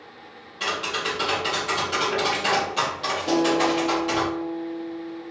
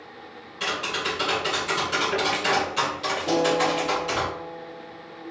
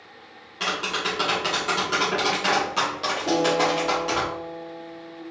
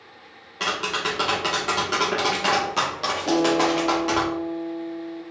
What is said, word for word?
(no speech)